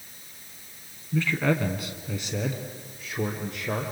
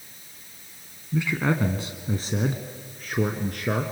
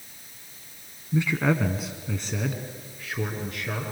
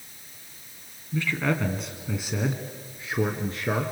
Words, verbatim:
"Mister Evans," I said, short and sharp.